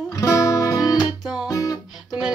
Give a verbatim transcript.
le temps de me